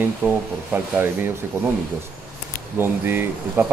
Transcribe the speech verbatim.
por falta de medios económicos, donde el papá